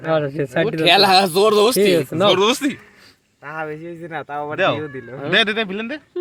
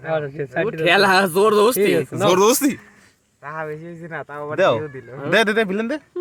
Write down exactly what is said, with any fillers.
খেলা জোর দোস্তি জোর দোস্তি টাকা বেশি হয়েছে না তাও আবার দিল দে দে দে ভিলেন দে